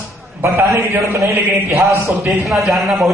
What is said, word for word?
बताने की जरूरत नहीं, लेकिन इतिहास को देखना जानना बहुत